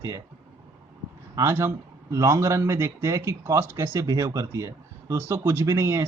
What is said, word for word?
है। आज हम लॉन्ग रन में देखते हैं कि कॉस्ट कैसे बिहेव करती है। दोस्तों कुछ भी नहीं है